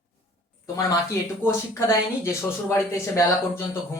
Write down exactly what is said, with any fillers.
তোমার মা কি এটুকুও শিক্ষা দেয়নি যে শ্বশুর বাড়িতে এসে বেলা পর্যন্ত ঘুম